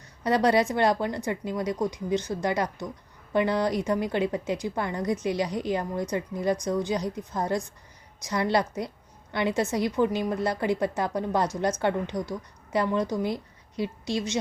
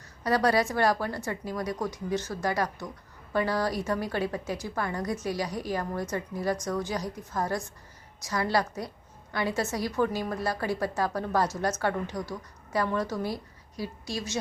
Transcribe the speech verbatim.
आता बऱ्याच वेळा आपण चटणीमध्ये कोथिंबीरसुद्धा टाकतो, पण इथं मी कढीपत्त्याची पानं घेतलेली आहे, यामुळे चटणीला चव जी आहे ती फारच छान लागते। आणि तसंही फोडणीमधला कढीपत्ता आपण बाजूलाच काढून ठेवतो, त्यामुळे तुम्ही ही टीप जी